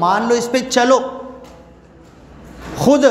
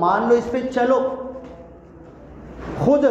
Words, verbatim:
मान लो इस पे चलो, खुद